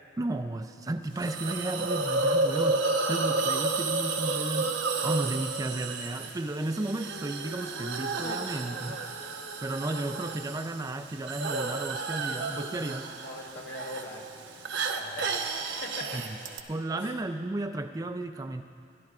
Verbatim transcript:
No, Santi, parece que no hay algo de allá, weón. Pues lo que hay es que yo muchas veces, oh, no sé ni qué hacer, ¿verdad? Pues en ese momento estoy, digamos que listo, obviamente. Pero no, yo creo que ya no haga nada, que ya la deje volar. ¿Vos qué harías? ¿Vos qué harías? No, yo también hago volar. Por la nena es muy atractiva físicamente.